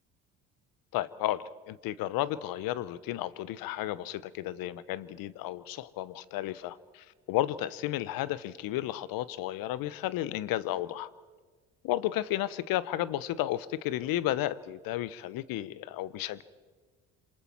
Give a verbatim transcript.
طيب هاقول لِك، أنتِ جرّبي تغيّري الروتين أو تضيفي حاجة بسيطة كده زي مكان جديد أو صُحبة مختلفة، وبرضه تقسيم الهدف الكبير لخطوات صغيّرة بيخلّي الإنجاز أوضح. برضه كافئي نفسِك كده بحاجات بسيطة أو افتكري ليه بدأتِ، ده بيخلّيكِ أو بيشج